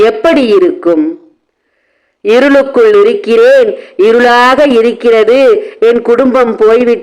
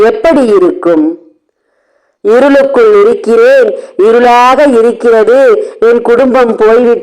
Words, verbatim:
எப்படி இருக்கும்? இருளுக்குள் இருக்கிறேன், இருளாக இருக்கிறது, என் குடும்பம் போய்விட்டு